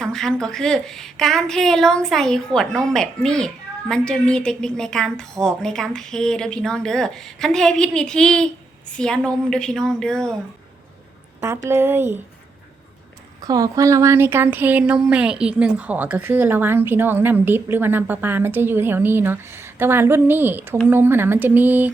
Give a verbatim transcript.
สำคัญก็คือการเทลงใส่ขวดนมแบบนี้มันจะมีเทคนิคในการถอกในการเทเด้อพี่น้องเด้อคันเทผิดวิธีเสียนมเด้อพี่น้องเด้อตัดเลยขอควรระวังในการเทนมแม่อีกหนึ่งขอก็คือระวังพี่น้องน้ำดิบหรือว่าน้ำประปามันจะอยู่แถวนี้เนาะแต่ว่ารุ่นนี้ถุงนมขนาดมันจะมี